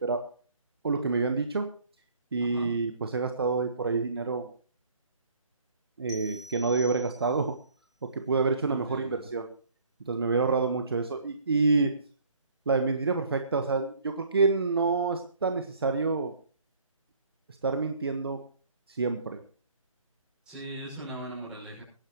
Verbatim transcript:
Pero, o lo que me habían dicho, y Ajá. pues he gastado ahí por ahí dinero eh, que no debí haber gastado o que pude haber hecho una mejor Entiendo. inversión. Entonces me hubiera ahorrado mucho eso. Y, y la de mentira perfecta, o sea, yo creo que no es tan necesario estar mintiendo siempre. Sí, es una buena moraleja.